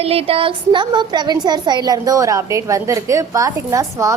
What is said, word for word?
Delhi tax நம்ம Praveen sir சைட்ல இருந்து ஒரு அப்டேட் வந்திருக்கு. பாத்தீங்கன்னா